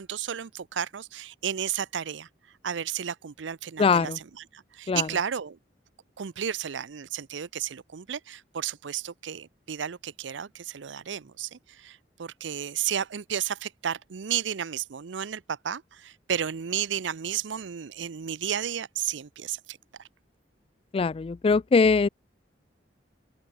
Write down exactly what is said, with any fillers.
solo enfocarnos en esa tarea, a ver si la cumple al final de la Claro, semana. Y claro. claro, cu cumplírsela, en el sentido de que si lo cumple, por supuesto que pida lo que quiera, que se lo daremos, ¿sí? Porque sí a empieza a afectar mi dinamismo, no en el papá, pero en mi dinamismo, mm, en mi día a día, sí empieza a afectar. Claro, yo creo que